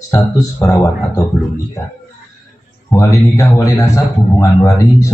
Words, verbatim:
status perawan atau belum nikah. Wali nikah, wali nasab, hubungan wali